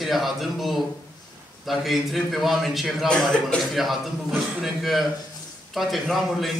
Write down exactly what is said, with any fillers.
Mănăstirea Hadâmbu, dacă îi întreb pe oameni ce hram are Mănăstirea Hadâmbu, vă spune că toate hramurile